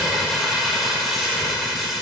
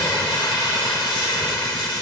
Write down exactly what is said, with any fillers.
(no speech)